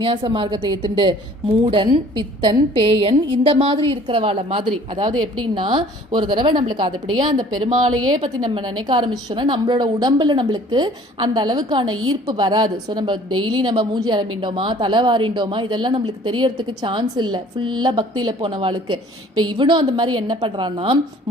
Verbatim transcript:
சன்னியாச மார்க்கத்தை ஏத்துண்டு மூடன் பித்தன் பேயன் இந்த மாதிரி இருக்கிறவாள மாதிரி. அதாவது எப்படின்னா ஒரு தடவை நம்மளுக்கு அதுபடியே அந்த பெருமாளையே பத்தி நம்ம நினைக்க ஆரம்பிச்சோம்னா நம்மளோட உடம்புல நம்மளுக்கு அந்த அளவுக்கான ஈர்ப்பு வராது. ஸோ நம்ம டெய்லி நம்ம மூஞ்சி அலம்பிண்டோமா தலைவாரிண்டோமா இதெல்லாம் நம்மளுக்கு தெரியறதுக்கு சான்ஸ் இல்லை, ஃபுல்லா பக்தியில போனவாளுக்கு. இப்ப இவனும் அந்த மாதிரி என்ன பண்றான்னா